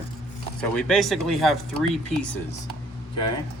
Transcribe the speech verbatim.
So we basically have three pieces, okay?